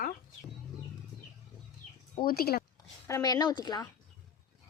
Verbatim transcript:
ஊற்றிக்கலாம். நம்ம எண்ணெய் ஊற்றிக்கலாம்.